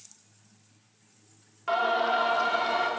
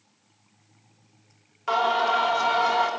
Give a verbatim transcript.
(no speech)